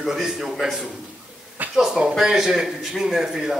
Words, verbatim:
a disznók megszóltuk. És aztán pezseltük, és mindenféle